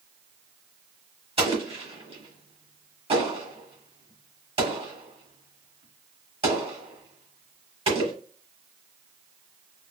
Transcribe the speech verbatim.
(no speech)